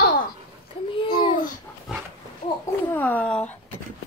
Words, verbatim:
Oh. Come here. Oh. Oh. Oh.